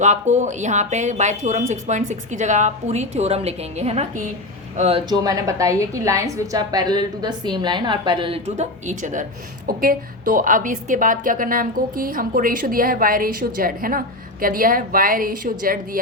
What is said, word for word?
तो आपको यहाँ पे bye theorem six point six की जगह आप पूरी थ्योरम लिखेंगे, है ना, कि जो मैंने बताई है कि lines which are parallel to the same line are parallel to the each other. Okay, तो अब इसके बाद क्या करना है हमको कि हमको रेशियो दिया है वाई रेशियो जेड, है ना, क्या दिया है, वाई रेशियो जेड दिया